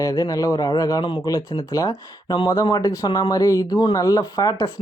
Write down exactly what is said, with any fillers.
நல்ல ஒரு அழகான முகலட்சணத்தில் நம்ம மொதல் மாட்டுக்கு சொன்ன மாதிரி இதுவும் நல்ல ஃபேட்டஸ்ட்